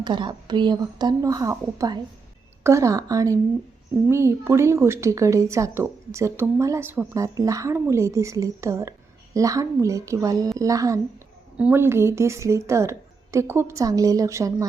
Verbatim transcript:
करा. प्रिय भक्तांनो, हा उपाय करा आणि मी पुढील गोष्टीकडे जातो. जर तुम्हाला स्वप्नात लहान मुले दिसली तर लहान मुले किंवा लहान मुलगी दिसली तर ते खूप चांगले लक्षण